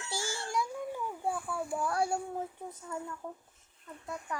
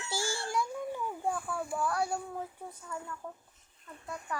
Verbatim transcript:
Ate, nanunuga ka ba? Alam mo ito, sana ko nagtata.